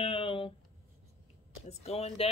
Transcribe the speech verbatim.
It's going down.